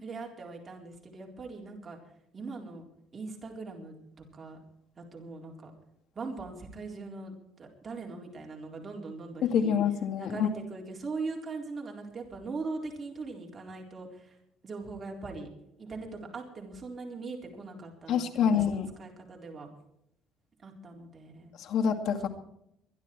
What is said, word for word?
触れ合ってはいたんですけど、やっぱりなんか今のインスタグラムとかだともうなんかバンバン世界中のだ誰のみたいなのがどんどんどんどん出てきますね。流れてくるけど、そういう感じのがなくて、やっぱ能動的に取りに行かないと情報がやっぱりインターネットがあってもそんなに見えてこなかった確かに使い方ではあったので。そうだったか。